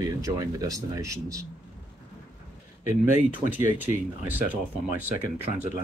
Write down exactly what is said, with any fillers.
enjoying the destinations. In May twenty eighteen, I set off on my second transatlantic